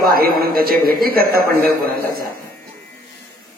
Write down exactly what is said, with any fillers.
आहे म्हणून त्याच्या भेटी करता पंढरपुराला जात.